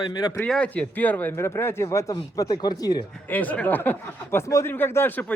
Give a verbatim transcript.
Мероприятие, первое мероприятие в, этом, в этой квартире. Посмотрим, как дальше пойдет.